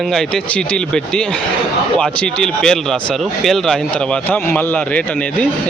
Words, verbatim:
అయితే చీటీలు పెట్టి ఆ చీటీలు పేర్లు రాస్తారు. పేర్లు రాసిన తర్వాత మళ్ళీ రేట్ అనేది